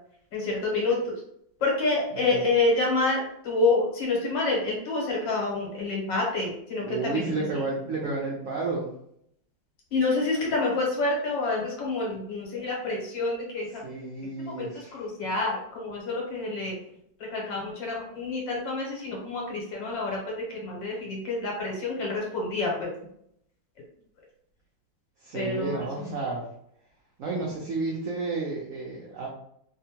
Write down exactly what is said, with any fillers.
en ciertos minutos. Porque eh, eh, Yamal tuvo, si no estoy mal, él, él tuvo cerca un- el empate, sino que Uy, también sí le pegó, sí. al- le pegó en el palo. Y no sé si es que también fue suerte o algo, es como, no sé, la presión de que esa, este Sí, momento es crucial, como eso es lo que se le recalcaba mucho, era ni tanto a Messi, sino como a Cristiano a la hora pues de que el man de definir que es la presión que él respondía, pues. sí, Pero no, o eso. sea, no, y no sé si viste, eh,